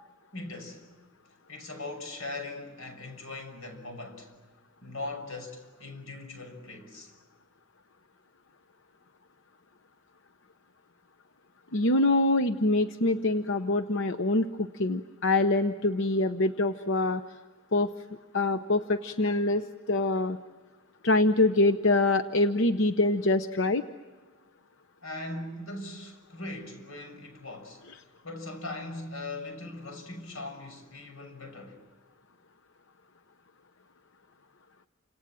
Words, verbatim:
It does. It's about sharing and enjoying the moment, not just individual plates. You know, it makes me think about my own cooking. I learned to be a bit of a perf- uh, perfectionist, uh, trying to get uh, every detail just right. And that's great when it works. But sometimes a little rustic charm is even better.